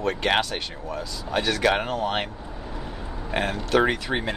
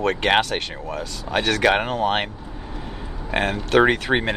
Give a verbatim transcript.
what gas station it was. I just got in a line, and thirty-three minutes